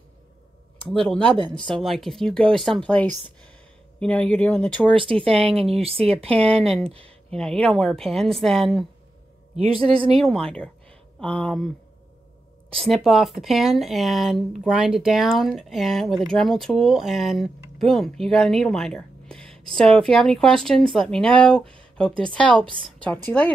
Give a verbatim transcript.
little nubbins. So like if you go someplace, you know, you're doing the touristy thing and you see a pin and, you know, you don't wear pins, then use it as a needle minder. Um, snip off the pin and grind it down and with a Dremel tool, and boom, you got a needle minder. So if you have any questions, let me know. Hope this helps. Talk to you later.